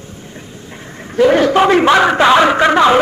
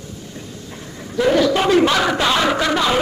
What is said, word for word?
जो रिश्तों की मदद तारुफ करना होगा